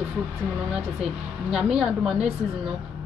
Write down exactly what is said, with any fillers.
full thing no na to say nyame adoma next season no